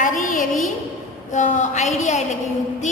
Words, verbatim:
સારી એવી આઈડિયા એટલે કે યુક્તિ